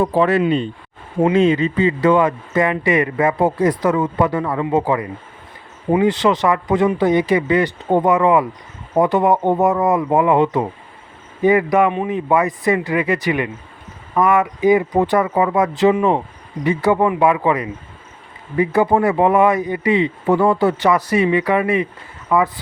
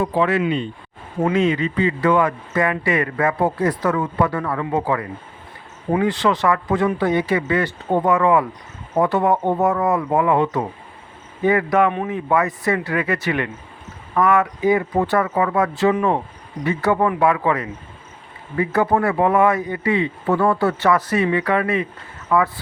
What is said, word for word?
করেননি, উনি রিপিট দেওয়া প্যান্টের ব্যাপক স্তরে উৎপাদন আরম্ভ করেন। উনিশশো ষাট পর্যন্ত একে বেস্ট ওভারঅল অথবা ওভারঅল বলা হতো। এর দাম উনি বাইশ সেন্ট রেখেছিলেন আর এর প্রচার করবার জন্য বিজ্ঞাপন বার করেন। বিজ্ঞাপনে বলা হয় এটি প্রধানত চাষি, মেকানিক আর